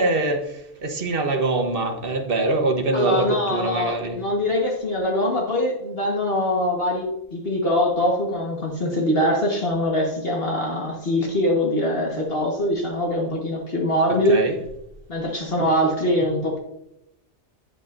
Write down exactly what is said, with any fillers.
è, è simile alla gomma, è vero, o dipende dalla Allora, cottura no, no, magari. non direi che è simile alla gomma, poi vendono vari tipi di co- tofu con consistenze diverse, c'è uno che si chiama silky, che vuol dire setoso, diciamo che è un pochino più Ok. morbido, mentre ci sono altri un po'